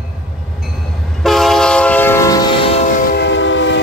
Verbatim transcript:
(no speech)